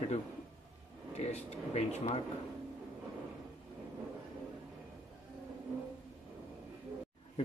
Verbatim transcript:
to do test benchmark.